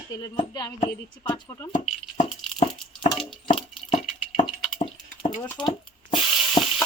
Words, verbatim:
তেলের মধ্যে আমি দিয়ে দিচ্ছি পাঁচ ফোড়ন, রসুন,